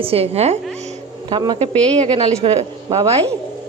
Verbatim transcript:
হ্যাঁ ঠাম্মাকে পেয়েই আগে নালিশ করে বাবাই